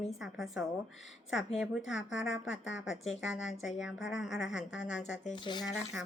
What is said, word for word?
มิสัพพโสสัพเพพุทธาภราปัตตาปัจเจกานันจะยังพระรังอรหันตานันจะเตเชนะระคัง